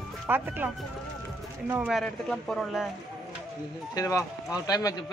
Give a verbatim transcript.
பார்த்துக்கலாம். இன்னும் வேற இடத்துக்குலாம் போறோம்ல. சரி வா, டைம் ஆச்சு.